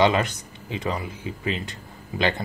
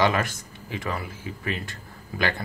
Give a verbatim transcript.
colors, it only print black and